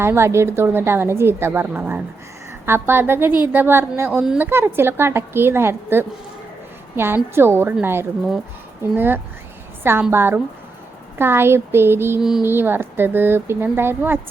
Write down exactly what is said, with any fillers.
ഞാൻ വടിയെടുത്ത് കൊടുത്തിട്ട് അവനെ ചീത്ത പറഞ്ഞതാണ്. അപ്പോൾ അതൊക്കെ ചീത്ത പറഞ്ഞ് ഒന്ന് കരച്ചിലൊക്കെ അടക്കി നേരത്ത് ഞാൻ ചോറുണ്ടായിരുന്നു. ഇന്ന് സാമ്പാറും കായപ്പേരിയും മീൻ വറുത്തത്, പിന്നെ എന്തായിരുന്നു